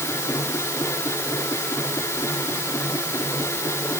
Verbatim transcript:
(no speech)